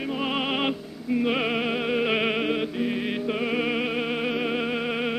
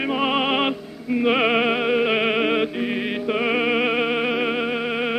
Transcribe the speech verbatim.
nelle